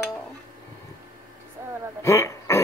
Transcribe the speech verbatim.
So, just a little bit.